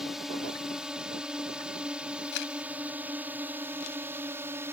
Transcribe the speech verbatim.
(no speech)